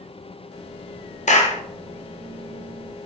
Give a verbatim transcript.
(no speech)